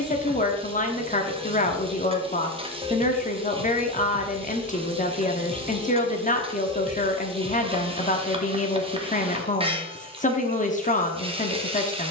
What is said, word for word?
set to work to line the carpet throughout with the oilcloth. The nursery felt very odd and empty without the others, and Cyril did not feel so sure as he had done about their being able to cram at home. Something really strong intended to fetch them.